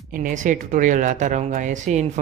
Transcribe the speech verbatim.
In essay tutorial आता रहूँगा ऐसी